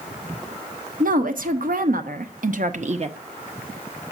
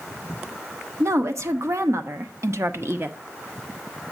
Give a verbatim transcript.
No, it's her grandmother, interrupted Edith.